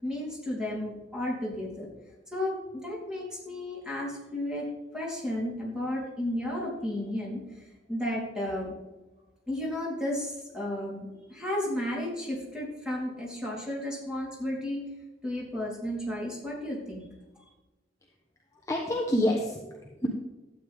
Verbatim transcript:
means to them altogether. So that makes me ask you a question about, in your opinion, that uh, you know this uh, has marriage shifted from a social responsibility to a personal choice? What do you think? I think yes.